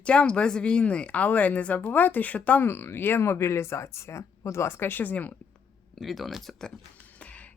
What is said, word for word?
без війни. Але не забувайте, що там є мобілізація. Будь ласка, я ще зніму відео на цю тему.